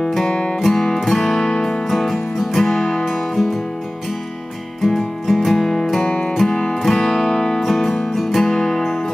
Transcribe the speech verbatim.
(no speech)